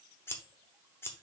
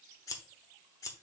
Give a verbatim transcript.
(no speech)